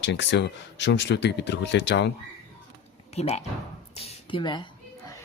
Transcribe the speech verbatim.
гэсэн шүүмжлүүдийг бид нар хүлээж авна. Тийм ээ. Тийм ээ.